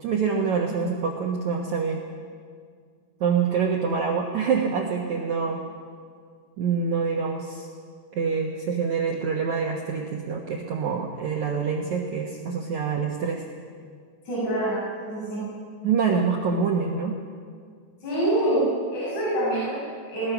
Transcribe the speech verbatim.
Sí me hicieron una evaluación hace poco y no estuve demasiado bien. Entonces, creo que tomar agua hace que no, no digamos, eh, se genere el problema de gastritis, ¿no? Que es como eh, la dolencia que es asociada al estrés. Sí, claro, sí, sí, sí. Es una de las más comunes, ¿no? Sí, eso y también